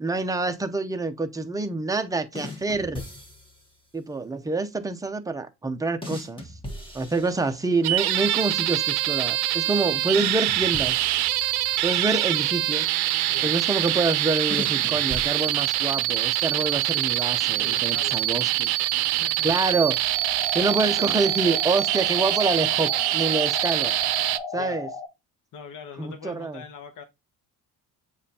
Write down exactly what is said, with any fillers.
No hay nada, está todo lleno de coches, no hay nada que hacer. Tipo, la ciudad está pensada para comprar cosas, para hacer cosas así, no hay, no hay como sitios que explorar. Es como, puedes ver tiendas, puedes ver edificios, pues no es como que puedas ver y decir, coño, qué árbol más guapo, este árbol va a ser mi base, y te metes al bosque. Claro, tú no puedes coger y decir, hostia, qué guapo la Alejo, ni lo escalo, ¿sabes? No, claro, no te puedes montar en la vaca.